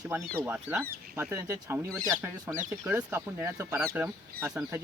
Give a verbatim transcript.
नशिबाने तो वाचला. मात्र त्यांच्या छावणीवरती असणारे सोन्याचे कळस कापून देण्याचा पराक्रम हा संताजी